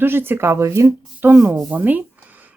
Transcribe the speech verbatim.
Дуже цікаво, він тонований.